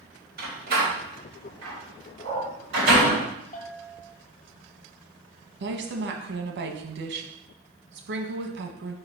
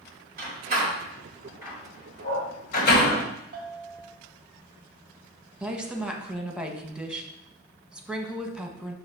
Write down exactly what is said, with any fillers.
Place the mackerel in a baking dish, sprinkle with pepper and